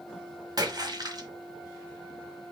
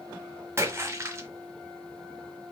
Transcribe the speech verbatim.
(no speech)